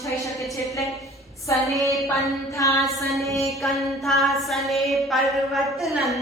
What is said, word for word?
થઈ શકે છે એટલે સને પંથાસને કંથાસને પર્વત